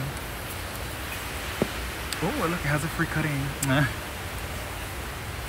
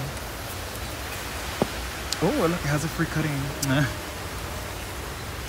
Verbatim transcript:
Oh, look, it has a free cutting.